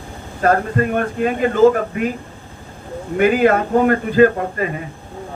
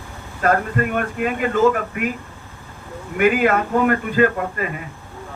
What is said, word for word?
साथ में से यूनिवर्स की है कि लोग अब भी मेरी आंखों में तुझे पढ़ते हैं।